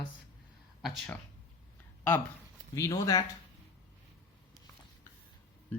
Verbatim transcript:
अच्छा, अब we know that